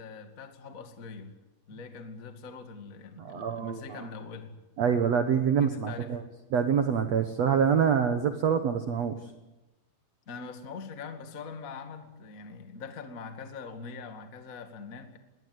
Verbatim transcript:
بتاعت صحاب اصليه، اللي هي كانت زي ثروت ال- يعني اللي اه ماسكها من اولها. ايوه، لا دي دي انا ما اكيد انت عارفها. سمعتهاش. لا دي ما سمعتهاش الصراحه، لان انا زاب ثروت ما بسمعوش. انا ما بسمعوش كمان، بس هو لما عمل يعني دخل مع كذا اغنيه مع كذا فنان،